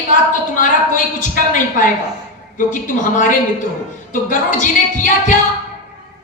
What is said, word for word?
बात तो तुम्हारा कोई कुछ कर नहीं पाएगा क्योंकि तुम हमारे मित्र हो। तो गरुड़ जी ने किया क्या?